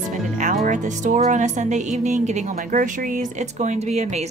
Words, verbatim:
Spend an hour at the store on a Sunday evening getting all my groceries. It's going to be amazing.